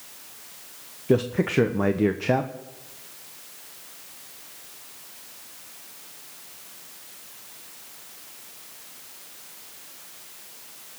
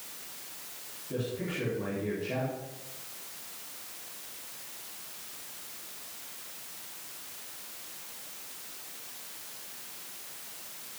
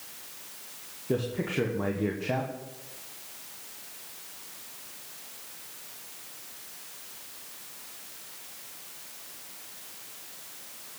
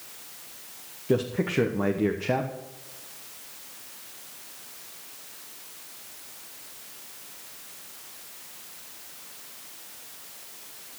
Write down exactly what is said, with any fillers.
Just picture it, my dear chap.